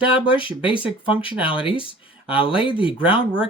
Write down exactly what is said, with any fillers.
establish basic functionalities, uh, lay the groundwork